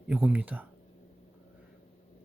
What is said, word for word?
요겁니다.